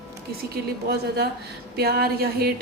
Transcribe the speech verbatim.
किसी के लिए बहुत ज़्यादा प्यार या हेट